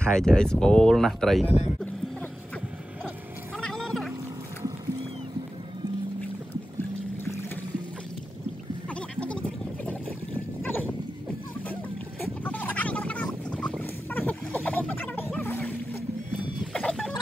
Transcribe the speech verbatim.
hai chơi ball nè trời